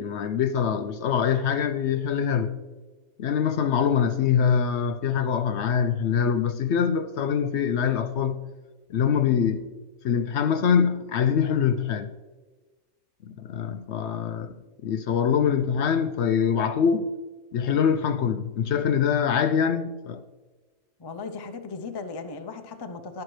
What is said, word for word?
يعني بيسأل بيسأله على أي حاجة بيحلها له. يعني مثلا معلومة ناسيها، في حاجة واقفة معاه بيحلها له. بس في ناس بتستخدمه في العيال الأطفال اللي هم بي في الامتحان مثلا عايزين يحلوا الامتحان، فيصور لهم الامتحان فيبعتوه يحلوا الامتحان كله. انت شايف ان ده عادي يعني؟ والله دي حاجات جديدة اللي يعني الواحد حتى لما